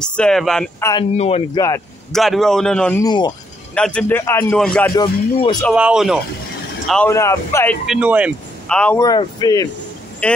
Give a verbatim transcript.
serve an unknown God. God where we don't know. That if the unknown God don't know our own. I want to fight to know him and work for him.